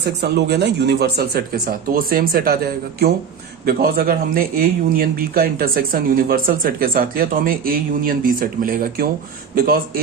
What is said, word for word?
Section लोगे ना universal set के साथ तो वो सेम सेट आ जाएगा। क्यों? बिकॉज अगर हमने ए यूनियन बी का इंटरसेक्शन यूनिवर्सल सेट के साथ लिया तो हमें ए यूनियन बी सेट मिलेगा। क्यों? बिकॉज